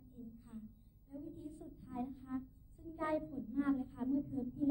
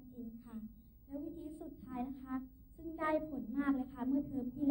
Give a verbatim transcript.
เองค่ะแล้ววิธีสุดท้ายนะคะซึ่งได้ผลมากเลยค่ะเมื่อเทอมที่